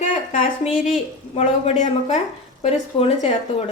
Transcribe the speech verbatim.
കാശ്മീരി മുളക് പൊടി നമുക്ക് ഒരു സ്പൂണ് ചേർത്ത് കൊടുക്കാം.